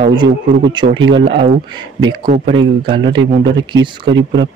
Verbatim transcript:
आउ जो ऊपर को चढ़ी गला आउ बेक ऊपर गाल रे मुंड रे किस करी पूरा